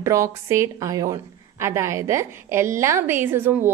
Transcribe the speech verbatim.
Hydroxide ion. അതായത് എല്ലാ ബേസസും